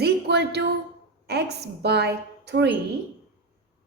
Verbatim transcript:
is equal to x by three